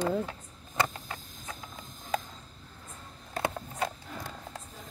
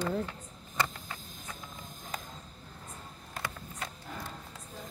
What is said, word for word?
Good.